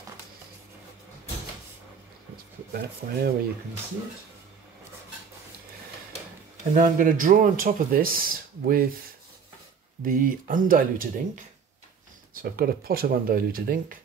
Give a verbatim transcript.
Let's put that there where you can see it. And now I'm going to draw on top of this with the undiluted ink. So I've got a pot of undiluted ink.